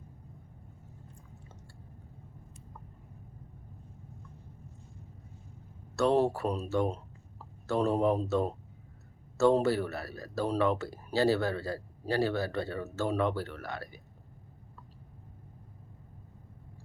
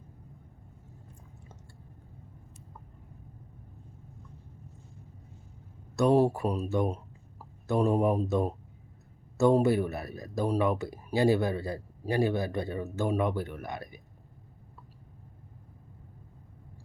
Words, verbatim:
သုံးခွန်သုံးသုံးလုံးပေါင်းသုံးသုံးပိတ်လို့လာတယ်ဗျသုံးနောက်ပိတ်ညနေဘက်တော့ညနေဘက်အတွက်ကျွန်တော်သုံးနောက်ပိတ်လို့လာတယ်ဗျ